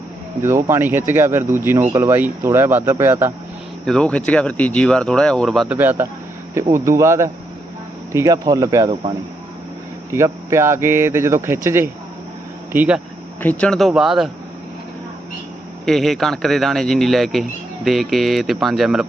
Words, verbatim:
ਜਦੋਂ ਉਹ ਪਾਣੀ ਖਿੱਚ ਗਿਆ ਫਿਰ ਦੂਜੀ ਨੋਕ ਲਵਾਈ, ਥੋੜ੍ਹਾ ਜਿਹਾ ਵੱਧ ਪਿਆ ਤਾ। ਜਦੋਂ ਉਹ ਖਿੱਚ ਗਿਆ ਫਿਰ ਤੀਜੀ ਵਾਰ ਥੋੜ੍ਹਾ ਜਿਹਾ ਹੋਰ ਵੱਧ ਪਿਆ ਤਾ ਅਤੇ ਉਦੋਂ ਬਾਅਦ ਠੀਕ ਆ ਫੁੱਲ ਪਿਆ ਦਿਓ ਪਾਣੀ। ਠੀਕ ਆ, ਪਿਆ ਕੇ ਅਤੇ ਜਦੋਂ ਖਿੱਚ ਜੇ ਠੀਕ ਆ, ਖਿੱਚਣ ਤੋਂ ਬਾਅਦ ਇਹ ਕਣਕ ਦੇ ਦਾਣੇ ਜਿੰਨੀ ਲੈ ਕੇ ਦੇ ਕੇ ਅਤੇ ਪੰਜ ਐਮ ਐਲ